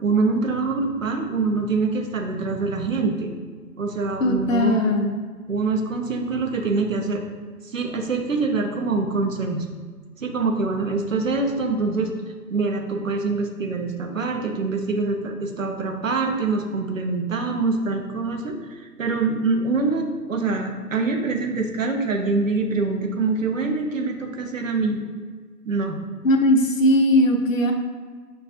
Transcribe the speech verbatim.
uno en un trabajo grupal, uno no tiene que estar detrás de la gente. O sea, uno, Total. uno es consciente de lo que tiene que hacer. Sí, sí hay que llegar como a un consenso. Sí, como que, bueno, esto es esto, entonces, mira, tú puedes investigar esta parte, tú investigas esta, esta otra parte, nos complementamos, tal cosa. Pero uno no, o sea, a mí me parece un descaro que alguien llegue y pregunte como que, bueno, ¿y qué me toca hacer a mí? No. Ay, sí, o qué